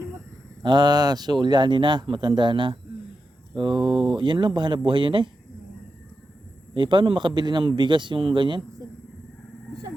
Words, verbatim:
Ah, so ulyani na, matanda na. So, yan lang ba hanap buhay yun eh? Eh, paano makabili ng bigas yung ganyan?